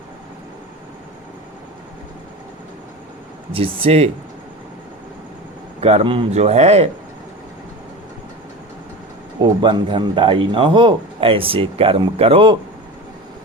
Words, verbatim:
जिससे कर्म जो है वो बंधनदायी न हो, ऐसे कर्म करो